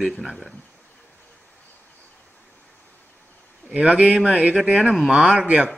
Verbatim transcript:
දේශනා කරන්නේ. ඒ වගේම ඒකට යන මාර්ගයක්